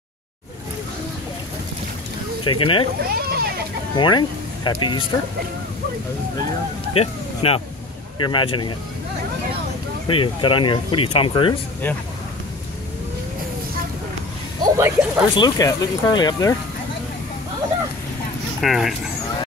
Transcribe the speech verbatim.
Jake and Nick? Morning. Happy Easter. Is this video? Yeah. No. You're imagining it. What are you? Got on your? What are you? Tom Cruise? Yeah. Oh my God. Where's Luke at? Luke and Carly up there. All right.